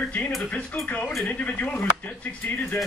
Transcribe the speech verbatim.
thirteen of the fiscal code, an individual whose debt succeed is a